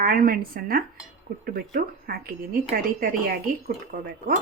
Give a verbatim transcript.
ಕಾಳು ಮೆಣಸನ್ನು ಕುಟ್ಟುಬಿಟ್ಟು ಹಾಕಿದ್ದೀನಿ. ತರಿ ತರಿಯಾಗಿ ಕುಟ್ಕೋಬೇಕು.